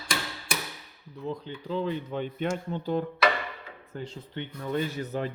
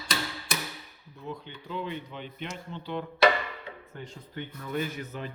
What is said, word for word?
двохлітровий, два і п'ять мотор. Цей, що стоїть на лижі, задній.